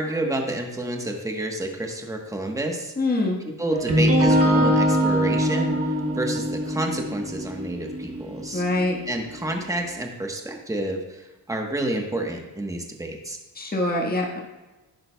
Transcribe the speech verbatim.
argue about the influence of figures like Christopher Columbus. Hmm. People debate his role in exploration versus the consequences on native peoples. Right. And context and perspective are really important in these debates. Sure, yeah.